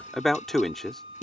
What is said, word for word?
About two inches.